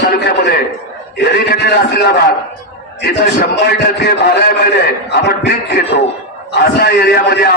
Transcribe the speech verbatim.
तालुक्यामध्ये इरिगेटेड असलेला भाग जिथं शंभर टक्के बाराही महिने आपण पीक घेतो असा एरियामध्ये